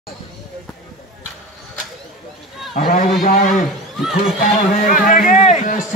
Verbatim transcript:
All right, we got a quick battle there.